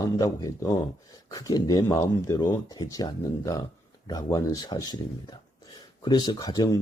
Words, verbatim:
한다고 해도 그게 내 마음대로 되지 않는다라고 하는 사실입니다. 그래서 가정